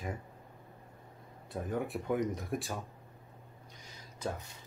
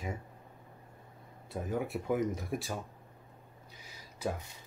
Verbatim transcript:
자, 이렇게 보입니다. 그쵸? 자,